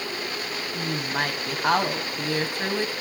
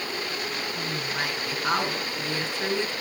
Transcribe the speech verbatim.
You might be hollow. You're through with